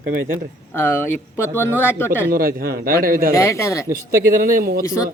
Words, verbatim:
ಕಮ್ಮಿ ಐತೇನ್ರಿ ಇಪ್ಪತ್ತೊಂದು ನೂರ ಆಯ್ತು ಡೈರೆಕ್ಟ್ ಆದ್ರೆ ಇಷ್ಟಕ್ಕಿದ್ರೆ